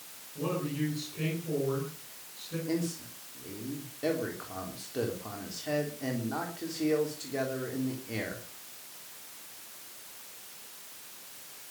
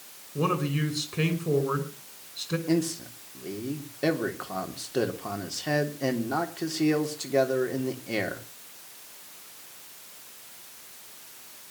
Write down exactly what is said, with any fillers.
One of the youths came forward. St- Instantly, every clown stood upon his head and knocked his heels together in the air.